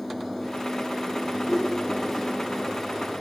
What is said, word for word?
(no speech)